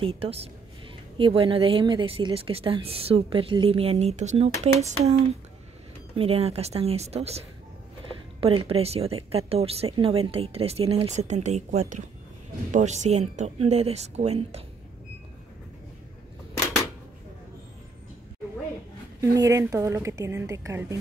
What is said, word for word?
cortitos. Y bueno, déjenme decirles que están súper livianitos, no pesan. Miren, acá están estos. Por el precio de catorce noventa y tres. Tienen el setenta y cuatro por ciento de descuento. Miren todo lo que tienen de Calvin.